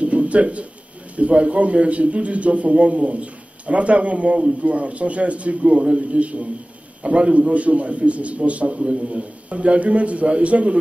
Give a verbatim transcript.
to protect. If I come here, she'll do this job for one month. And after one month, we go and Sunshine still go on relegation. I probably will not show my face in sports circle anymore. And the agreement is that it's not going to